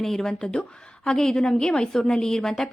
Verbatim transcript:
ಇರುವಂಥದ್ದು. ಹಾಗೆ ಇದು ನಮಗೆ ಮೈಸೂರಿನಲ್ಲಿ ಇರುವಂಥ